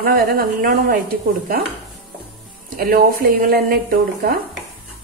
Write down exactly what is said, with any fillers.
വരെ നല്ലോണം വഴറ്റി കൊടുക്കാം. ലോ ഫ്ലെയിമിൽ തന്നെ ഇട്ട് കൊടുക്കാം.